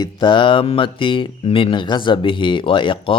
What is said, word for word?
tammati min ghazabihi wa iqamati